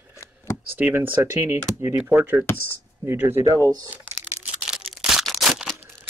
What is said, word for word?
Steven Sattini, U D Portraits, New Jersey Devils.